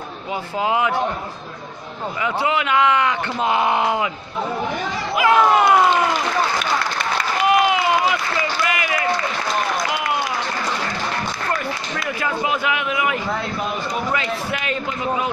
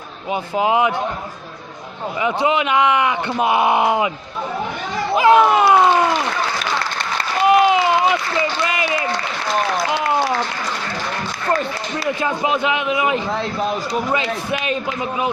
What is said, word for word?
One forward. Well done. Ah, come on. Oh! Oh, Oscar Redding. Oh. First real chance balls out of the right. Great save by McNulty.